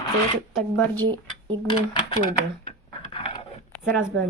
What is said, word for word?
to ja to tak bardziej jakby pójdę. Zaraz będę.